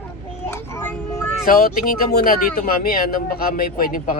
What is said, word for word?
So, tingin ka muna dito, Mami, anong baka may pwedeng pang